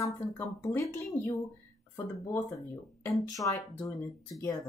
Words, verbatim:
something completely new for the both of you and try doing it together.